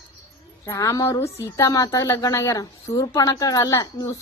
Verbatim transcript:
ರಾಮ್ ಅವರು ಸೀತಾ ಮಾತಾಗ ಲಗ್ನ ಆಗ್ಯಾರ, ಶೂರ್ಪಣಕ್ಕಾಗಲ್ಲ. ನೀವು